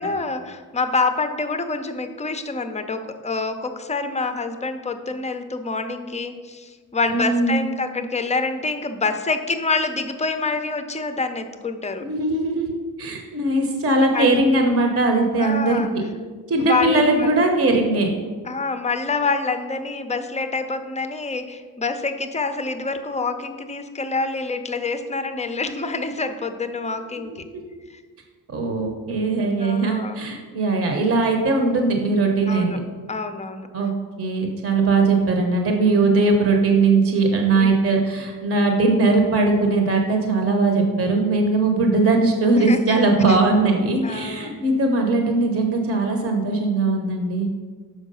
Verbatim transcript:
మా పాప అంటే గూడా కొంచెం ఎక్కువ ఇష్టమనమాట. ఒక్ ఆహ్, ఒక్కొక్కసారి మా హస్బెండ్ పొద్దున్నెళ్తూ మార్నింగ్‌కి వాళ్ళు బస్ హ్మ్. టైమ్‌కి అక్కడికెళ్లారంటే ఇంక బస్ ఎక్కిన వాళ్ళు దిగిపోయి మరీ వచ్చి దాన్నెత్తుకుంటారు. నైస్. చాలా అన్ కేరింగనమాట అయితే ఆ! అందరికి. చిన్న వాళ్ళని పిల్లలకి కూడా మళ్ళా కేరింగే. ఆ! మళ్ళా వాళ్ళందరిని బస్ లేట్ అయిపోతుందని బస్ ఎక్కించి అసలు ఇదివరకు వాకింగ్‌కి తీసుకెళ్ళేవాళ్ళు ఈళ్ళిట్లా చేస్తున్నారని ఎళ్ళడం మానేసారు పొద్దున్న వాకింగ్‌కి. ఓకే. ఆ! అయ్యయ్య! యాహ్! యాహ్! ఇలా అయితే ఉంటుంది మీ అవును. రొటీనయితే. అవునవును. ఓకే. చాలా బా చెప్పారండి. అంటే మీ ఉదయం రొటీన్ నుంచి హ్మ్. నైట్ నా డిన్నర్ పడుకునేదాకా చాలా బా చెప్పారు. మెయిన్‌గా మా బుడ్డదాని స్టోరీస్ చాలా బావున్నాయి. ఆ! మీతో మాట్లాడడం నిజంగా చాలా సంతోషంగా ఉందండి.